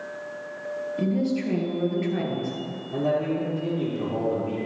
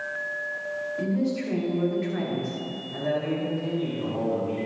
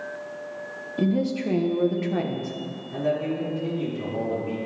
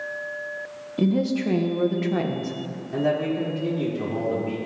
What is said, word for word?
In his train were the Tridents. And that we continue to hold a meeting